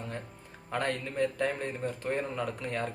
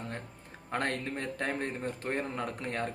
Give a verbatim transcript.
ஆனால் இனிமேல் டைமில் இதுமாரி துயரம் நடக்குன்னு யாருக்கு